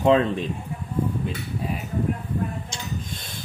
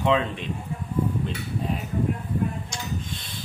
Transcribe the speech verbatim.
Horned beef with egg.